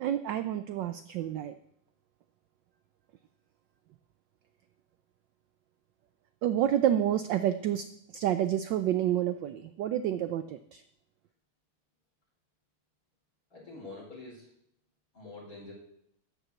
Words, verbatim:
And I want to ask you, like, uh, what are the most effective s- strategies for winning Monopoly? What do you think about it? I think Monopoly is more than just